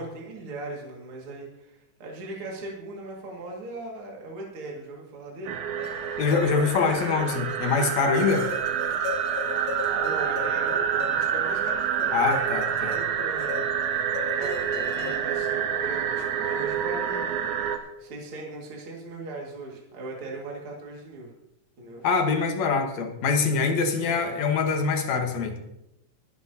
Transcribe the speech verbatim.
Tem milhares, mano, mas aí eu diria que a segunda mais famosa é, a, é o Ethereum, já ouviu falar dele? Eu já, já ouvi falar esse nome, sim. É mais caro ainda? Não, o Ethereum acho que é mais caro de tudo. Ah, tá, tá. E assim, o Bitcoin hoje vale seiscentos, uns seiscentos mil reais hoje. Aí o Ethereum vale quatorze mil, entendeu? Ah, bem mais barato, então. Mas assim, ainda assim é, é uma das mais caras também.